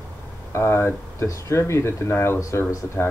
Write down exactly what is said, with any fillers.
A distributed denial of service attack